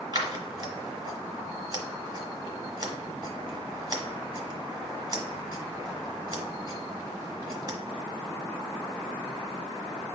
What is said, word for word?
(no speech)